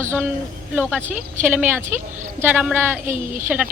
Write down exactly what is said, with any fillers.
দশজন লোক আছি, ছেলে মেয়ে আছি, যারা আমরা এই শেল্টারটা